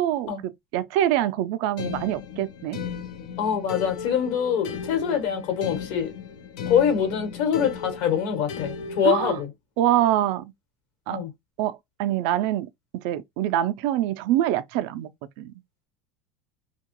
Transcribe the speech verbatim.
또 어. 그 야채에 대한 거부감이 많이 없겠네. 어 맞아. 지금도 채소에 대한 거부감 없이 거의 모든 채소를 다 잘 먹는 것 같아. 좋아하고. 와. 아, 어. 어, 아니 나는 이제 우리 남편이 정말 야채를 안 먹거든.